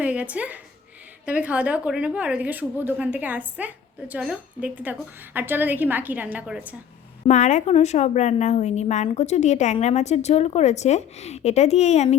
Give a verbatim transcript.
হয়ে গেছে, তবে খাওয়া দাওয়া করে নেবো। আর ওদিকে শুভ দোকান থেকে আসছে, তো চলো দেখতে থাকো। আর চলো দেখি মা কী রান্না করেছে। মার এখনও সব রান্না হয়নি, মানকচু দিয়ে ট্যাংরা মাছের ঝোল করেছে, এটা দিয়েই আমি